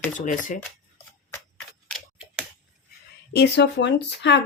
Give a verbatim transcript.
চলেছে। S of wands, হ্যাঁ